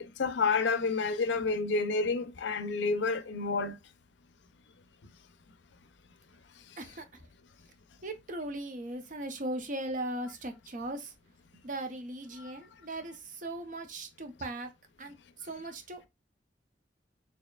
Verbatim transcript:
It's a hard of imagine of engineering and labor involved. It truly is, and the social uh, structures, the religion, there is so much to pack and so much to